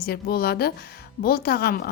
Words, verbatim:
болады. Бұл тағам